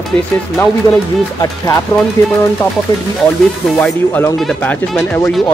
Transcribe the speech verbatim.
places. Now we're gonna use a Tapron paper on top of it. We always provide you along with the patches whenever you